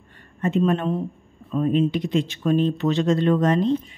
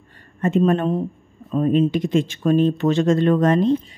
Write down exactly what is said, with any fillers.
అది మనం ఇంటికి తెచ్చుకొని పూజ గదిలో కానీ